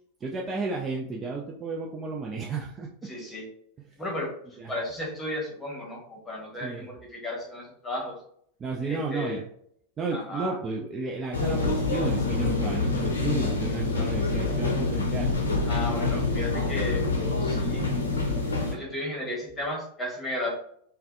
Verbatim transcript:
Yo te ataje la gente, ya usted puede ver cómo lo maneja. Sí, sí. Bueno, pero pues, para Ya. eso se estudia, supongo, ¿no? Como para no tener que Sí. mortificarse en esos trabajos. No, sí, no, no. Este, No, no, ajá. pues le- la, esa es la cuestión, es que yo no todavía no lo estudio, yo también todavía estoy estudiando potencial. Ah, bueno, fíjate que sí. Yo estudio ingeniería de sistemas, casi me gradúo.